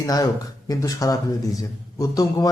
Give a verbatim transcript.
নায়ক কিন্তু সারা ফেলে দিয়েছেন। উত্তম কুমার